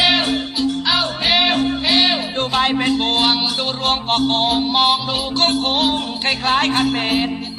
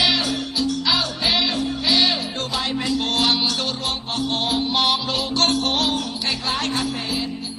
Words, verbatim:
เอาเฮวเฮวดูใบเป็นบ่วงดูรวงก็โกงมองดูโค้งๆคล้ายๆคันเบ็ด